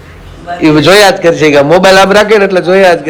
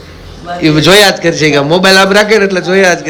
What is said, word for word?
એ જોયા જ કરશે કે મોબાઈલ આમ રાખે ને એટલે જોયા જ